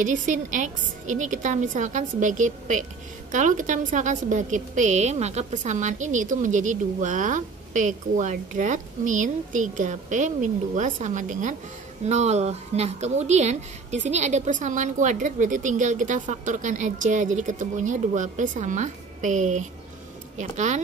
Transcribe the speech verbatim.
Jadi sin X ini kita misalkan sebagai P. Kalau kita misalkan sebagai P, maka persamaan ini itu menjadi dua P kuadrat min tiga P min dua sama dengan nol. Nah, kemudian di sini ada persamaan kuadrat, berarti tinggal kita faktorkan aja. Jadi ketemunya dua P sama P. Ya kan?